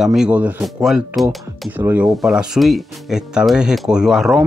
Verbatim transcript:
amigo de su cuarto y se lo llevó para la suite. Esta vez escogió a Roma.